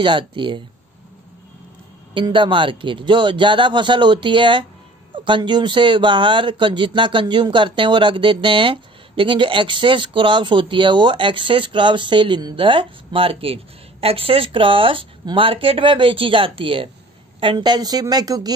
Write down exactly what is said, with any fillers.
जाती है in the market. जो ज़्यादा फसल होती है कंज्यूम से बाहर, जितना कंज्यूम करते हैं वो रख देते हैं, लेकिन जो एक्सेस क्रॉप्स होती है वो access crops cell in the market. Access crops market में बेची जाती है इंटेंसिव में, क्योंकि